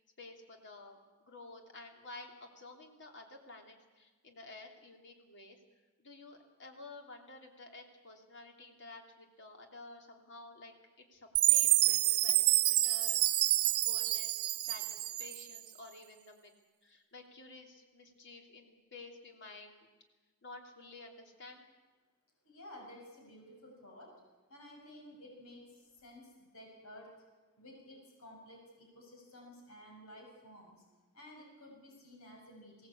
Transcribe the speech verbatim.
space for the growth and while observing the other planets in the earth unique ways. Do you ever wonder if the earth's personality interacts with the other somehow, like it's subtly influenced by the Jupiter's boldness, Saturn's patience, or even the Mer- mercury's mischief in ways we might not fully understand? Yeah, that's a beautiful thought, and I think it makes sense that Earth, with its complex ecosystems and life forms, and it could be seen as a meeting